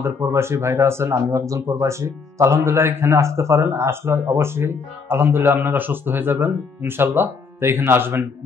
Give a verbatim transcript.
আমাদের প্রবাসী ভাইরা আছেন, আমিও একজন প্রবাসী। তো আলহামদুলিল্লাহ এখানে আসতে পারেন, আসলে অবশ্যই আলহামদুলিল্লাহ আপনারা সুস্থ হয়ে যাবেন ইনশাল্লাহ। তো এখানে আসবেন।